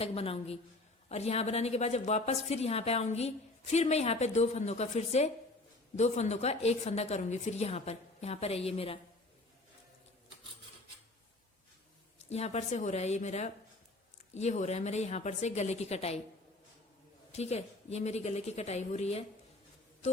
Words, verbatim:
तक बनाऊंगी। और यहाँ बनाने के बाद जब वापस फिर यहाँ पे आऊंगी, फिर मैं यहाँ पे दो फंदों का फिर से दो फंदों का एक फंदा करूंगी। फिर यहाँ पर यहाँ पर है ये मेरा, यहाँ पर से हो रहा है ये मेरा, ये हो रहा है मेरे यहाँ पर से गले की कटाई। ठीक है, ये मेरी गले की कटाई हो रही है।